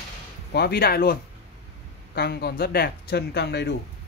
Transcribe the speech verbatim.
Quá vĩ đại luôn. Căng còn rất đẹp, chân căng đầy đủ.